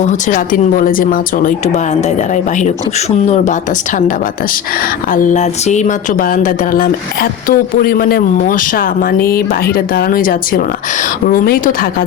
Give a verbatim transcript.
হচ্ছে রাতিন বলে যে মা চলো একটু বারান্দায় দাঁড়াই, বাহিরে খুব সুন্দর বাতাস, ঠান্ডা বাতাস। আল্লাহ, যেই মাত্র বারান্দায় দাঁড়ালাম এত পরিমাণে মশা, মানে বাহিরে দাঁড়ানোই যাচ্ছিল না, রুমেই তো থাকা